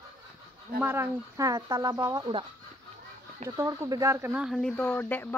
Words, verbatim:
marang ha tala bawa uda joto hor ko begar kana hani do dek